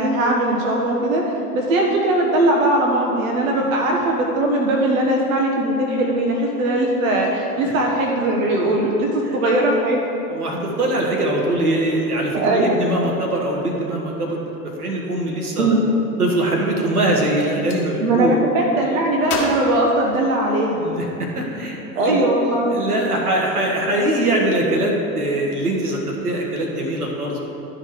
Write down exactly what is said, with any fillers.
هاعمل إن شاء الله كده، بس هي الفكرة بتدلّع بقى على بعض، يعني أنا بابقى عارفة بس هو من باب اللي أنا أسمع لي كلمتين حلوين، أحس إن أنا لسه لسه على الحِجر زي ما بيقولوا، لسه الصغيّرة بتاعتهم. وهتفضلي على الحِجر على طول، هي على فكرة الابن أيوه. مهما كبر أو البنت مهما كبرت بتبقى في عين الأم لسه طفلة حبيبة أمها زي الأغاني ما ما أنا بتقول. باحبها تدلّعني بقى فأنا بابقى قاصدة أتدلّع عليها. أيوه والله. لأ ح ح حقيقي يعني الأكلات اللي أنتِ ذكرتيها أكلات جميلة خالص.